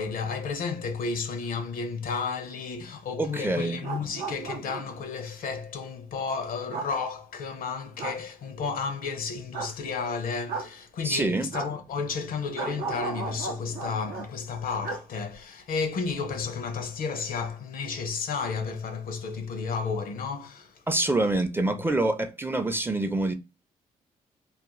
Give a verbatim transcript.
Hai presente quei suoni ambientali oppure Ok. quelle musiche che danno quell'effetto un po' eh, rock, ma anche un po' ambience industriale? Quindi Sì? stavo ho- cercando di orientarmi verso questa, questa parte. E quindi io penso che una tastiera sia necessaria per fare questo tipo di lavori, no? Assolutamente, ma quello è più una questione di comodità.